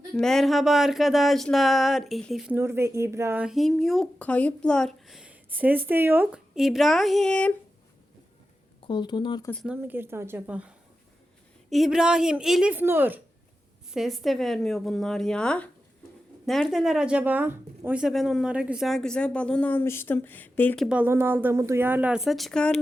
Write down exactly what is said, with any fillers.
Merhaba arkadaşlar. Elif Nur ve İbrahim yok. Kayıplar. Ses de yok. İbrahim. Koltuğun arkasına mı girdi acaba? İbrahim, Elif Nur. Ses de vermiyor bunlar ya. Neredeler acaba? Oysa ben onlara güzel güzel balon almıştım. Belki balon aldığımı duyarlarsa çıkarlar.